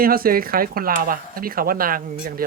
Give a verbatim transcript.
นี่เขาเสียงคล้ายคนลาวป่ะถ้ามีคำว่านางอย่างเดียว